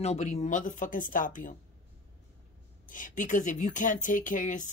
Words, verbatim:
nobody motherfucking stop you. Because if you can't take care of yourself,